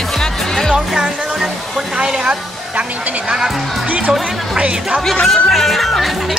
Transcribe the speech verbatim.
นักร้องดังนักร้องดังคนไทยเลยครับดังในอินเทอร์เน็ตนะครับพี่โทนี่เปรตครับพี่โทนี่เปรต